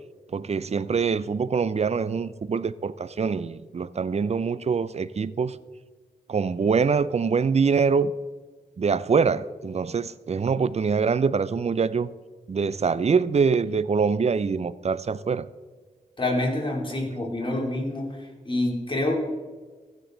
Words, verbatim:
porque siempre el fútbol colombiano es un fútbol de exportación y lo están viendo muchos equipos con, buena, con buen dinero de afuera. Entonces es una oportunidad grande para esos muchachos de salir de, de Colombia y de mostrarse afuera. Realmente tam- sí, opino lo mismo y creo